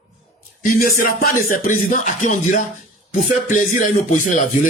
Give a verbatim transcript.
Il ne sera pas de ces présidents à qui on dira, pour faire plaisir à une opposition, il a violé